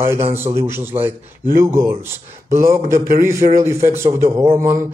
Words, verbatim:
Iodine solutions like Lugol's block the peripheral effects of the hormone